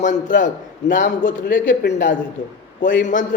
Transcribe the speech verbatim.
मंत्रक नाम गोत्र लेके पिंडा दे दो। कोई मंत्र